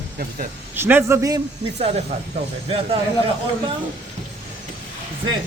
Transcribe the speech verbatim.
שני צדדים מצד אחד, אתה עובד, ואתה עוד פעם, זה